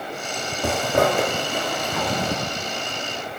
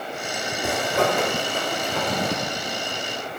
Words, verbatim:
(no speech)